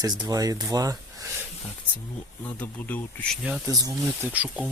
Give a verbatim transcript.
два і два. Так, ціну треба буде уточняти, дзвонити, якщо кому